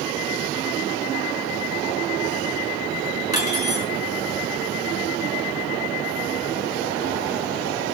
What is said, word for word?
(no speech)